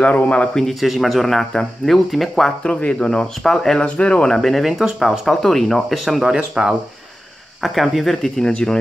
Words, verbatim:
La Roma alla quindicesima giornata. Le ultime quattro vedono Spal Hellas Verona, Benevento Spal, Spal Torino e Sampdoria Spal a campi invertiti nel girone